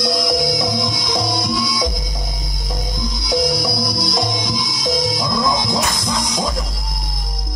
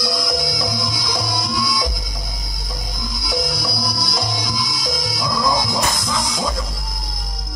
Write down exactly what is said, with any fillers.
Rokok Sapodo.